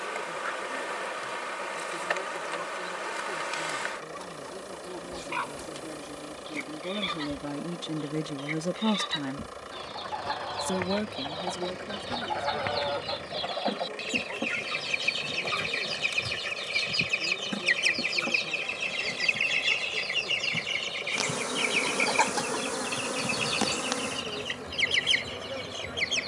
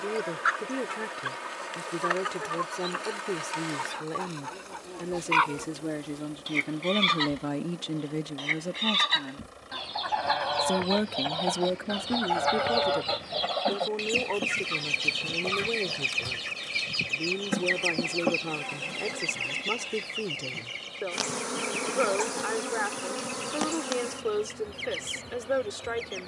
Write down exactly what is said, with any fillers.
Later, today at Hackney has developed towards some obviously useful aim, unless in cases where it is undertaken voluntarily by each individual as a pastime. So working, his work must always be profitable, and for no obstacle must be thrown in the way of his work. The means whereby his labour power can exercise must be free to him. Close to the press, as though to strike him.